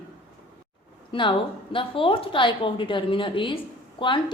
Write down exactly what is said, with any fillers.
Now, the fourth type of determiner is quantity